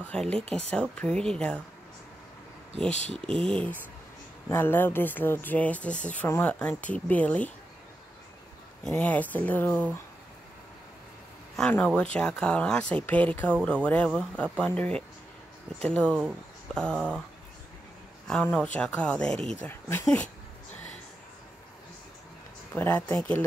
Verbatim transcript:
Her looking so pretty though. Yes, she is. And I love this little dress. This is from her Auntie Billy. And it has the little, I don't know what y'all call it. I say petticoat or whatever up under it. With the little, uh, I don't know what y'all call that either. But I think it looks